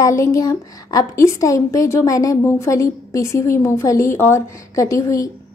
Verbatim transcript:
डालेंगे हम। अब इस टाइम पे जो मैंने मूंगफली, पीसी हुई मूंगफली और कटी हुई